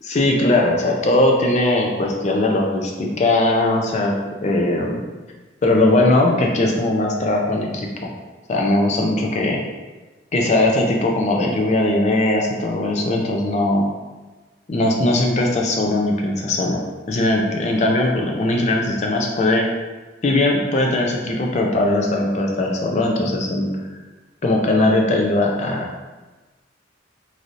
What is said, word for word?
Sí, claro, o sea, todo tiene cuestión de logística, o sea, eh, pero lo bueno que aquí es como más trabajo en equipo, o sea, me gusta mucho que, que se haga este tipo como de lluvia de ideas y todo eso, entonces no, no, no siempre estás solo ni piensas solo. Es decir, en, en cambio, pues, un ingeniero de sistemas puede, si bien puede tener su equipo, pero para veces también puede estar solo, entonces mm, como que nadie te ayuda